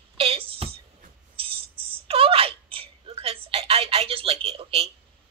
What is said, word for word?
is Sprite, because I, I, I just like it, okay?